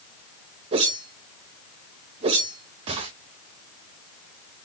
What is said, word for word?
(no speech)